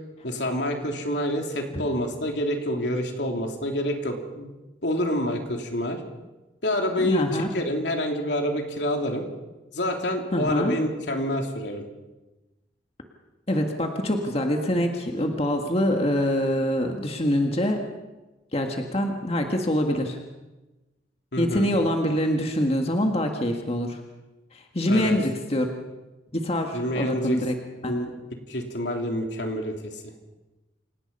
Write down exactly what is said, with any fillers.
Mesela Michael Schumacher'in sette olmasına gerek yok, yarışta olmasına gerek yok. Olurum Michael Schumacher. Bir arabayı Hı hı. çekerim, herhangi bir araba kiralarım. Zaten Hı o arabayı hı. mükemmel sürerim. Evet bak bu çok güzel. Yetenek bazlı eee, düşününce gerçekten herkes olabilir. Hı hı. Yeteneği olan birilerini düşündüğün zaman daha keyifli olur. Jimi Evet. Hendrix diyorum. Gitar Jimi alırdım Hendrix direkt ben. büyük ihtimalle mükemmel ötesi.